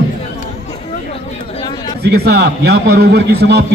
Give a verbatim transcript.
इसी के साथ यहाँ पर ओवर की समाप्ति।